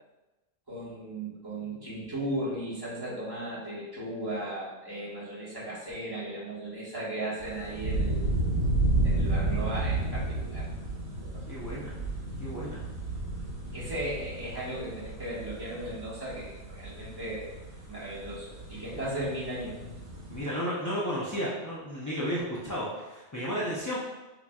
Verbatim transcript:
con, con chimichurri, salsa de tomate, lechuga, eh, mayonesa casera, que la mayonesa que hacen ahí en el, en el Barloa es particular. Qué buena, qué buena. Ese es algo que tenés que desbloquear en Mendoza, que es realmente maravilloso. Y que está hace mil años. Mira, no, no, no lo conocía, no, ni lo había escuchado. Me llamó la atención